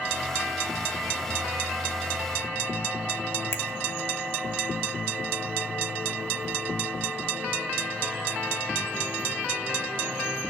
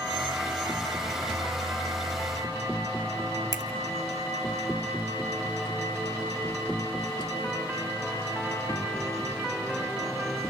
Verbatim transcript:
(no speech)